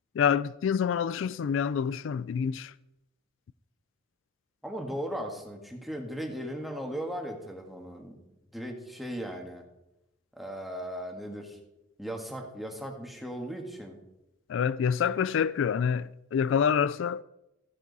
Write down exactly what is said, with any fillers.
Ya gittiğin zaman alışırsın, bir anda alışıyorsun. İlginç. Ama doğru aslında. Çünkü direkt elinden alıyorlar ya telefonu. Direkt şey yani. Ee, nedir? Yasak yasak bir şey olduğu için. Evet, yasak ve şey yapıyor. Hani yakalarlarsa